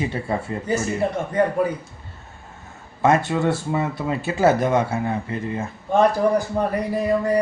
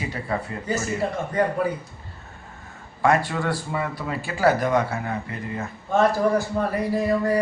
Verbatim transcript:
टका फेर एसी टका फेर पड़ी। पांच वर्षમાં તમે કેટલા દવાખાના ફેરવ્યા? પાંચ વર્ષમાં નહીં નહીં અમે